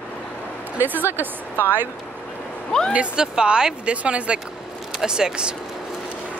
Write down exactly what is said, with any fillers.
This is like a five. What? This is a five. This one is like a six.